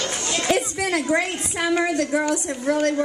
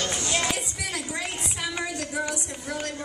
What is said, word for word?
It's been a great summer. The girls have really worked